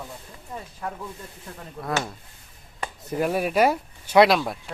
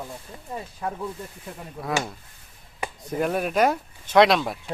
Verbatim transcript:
সার গরুতে একটু শেরপানি করবে। হ্যাঁ সিরিয়ালের এটা ছয় নাম্বার।